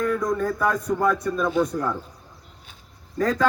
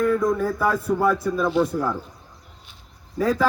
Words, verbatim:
నేత సుభాష్ చంద్ర బోస్ గారు. నేత